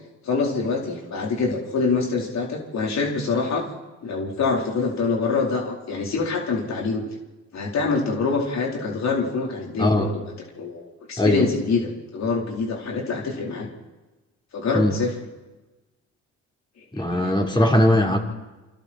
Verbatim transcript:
خلص دلوقتي، بعد كده خد الماسترز بتاعتك. وانا شايف بصراحه لو تعرف تاخدها في دوله بره ده، يعني سيبك حتى من التعليم، هتعمل تجربه في حياتك هتغير مفهومك عن الدنيا برضه، اه اكسبيرينس ايوه جديده، تجارب جديده وحاجات لا هتفرق معاك، فجرب امم تسافر. ما انا بصراحه ناوي